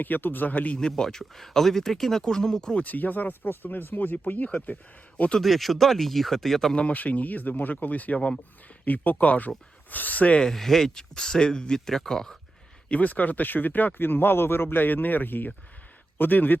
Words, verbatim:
я тут взагалі не бачу. Але вітряки на кожному кроці. Я зараз просто не в змозі поїхати. Отуди, якщо далі їхати, я там на машині їздив, може колись я вам і покажу. Все геть, все в вітряках. І ви скажете, що вітряк, він мало виробляє енергії. Один вітряк